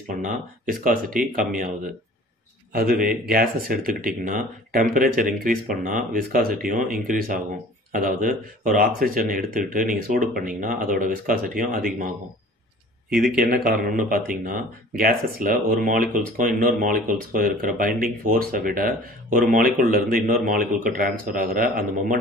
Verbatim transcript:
பண்ணால் விஸ்காசிட்டி கம்மியாகுது. அதுவே கேஸஸ் எடுத்துக்கிட்டிங்கன்னா டெம்பரேச்சர் இன்க்ரீஸ் பண்ணால் விஸ்காசிட்டியும் இன்க்ரீஸ் ஆகும். அதாவது ஒரு ஆக்சிஜனை எடுத்துக்கிட்டு நீங்கள் சூடு பண்ணிங்கன்னா அதோட விஸ்காசிட்டியும் அதிகமாகும். இதுக்கு என்ன காரணம்னு பார்த்தீங்கன்னா கேஸஸில் ஒரு மாலிகூல்ஸ்க்கும் இன்னொரு மாலிகூல்ஸ்க்கும் இருக்கிற பைண்டிங் ஃபோர்ஸை விட ஒரு மாலிகூல்லேருந்து இன்னொரு மாலிகூலுக்கு ட்ரான்ஸ்ஃபர் ஆகிற அந்த மொமெண்ட்